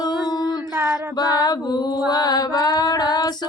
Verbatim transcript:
बाबुआ बड़ा